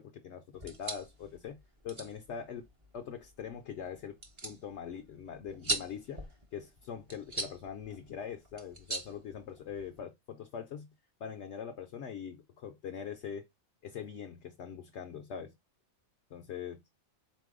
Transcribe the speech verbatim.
porque tiene las fotos editadas, etcétera. Pero también está el otro extremo que ya es el punto mali de, de malicia, que es son que, que la persona ni siquiera es, ¿sabes? O sea, solo utilizan eh, fotos falsas para engañar a la persona y obtener ese, ese bien que están buscando, ¿sabes? Entonces,